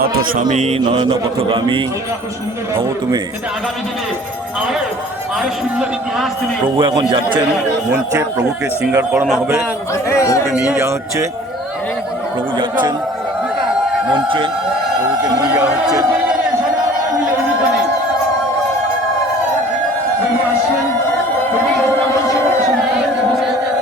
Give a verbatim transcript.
স্বামী নয়ন পথগামী ভব তুমি। প্রভু এখন যাচ্ছেন মঞ্চে, প্রভুকে শৃঙ্গার করানো হবে, প্রভুকে নিয়ে যাওয়া হচ্ছে। প্রভু যাচ্ছেন মঞ্চে, প্রভুকে নিয়ে যাওয়া হচ্ছে।